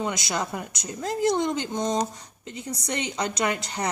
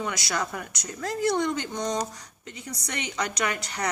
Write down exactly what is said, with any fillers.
want to sharpen it too, maybe a little bit more, but you can see I don't have